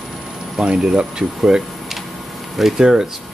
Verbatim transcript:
bind it up too quick. Right there it's